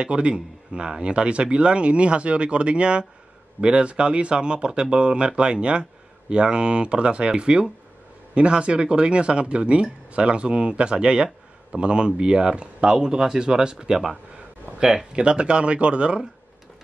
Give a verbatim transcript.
recording. Nah, yang tadi saya bilang ini hasil recordingnya beda sekali sama portable merek lainnya yang pernah saya review. Ini hasil recordingnya sangat jernih. Saya langsung tes aja ya teman-teman biar tahu untuk hasil suara seperti apa. Oke, kita tekan recorder.